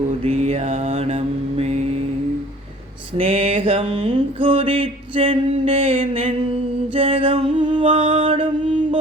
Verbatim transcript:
കുറിയാണമ്മേ സ്നേഹം കുറിച്ചെൻ്റെ നെഞ്ചകം വാടുമ്പോൾ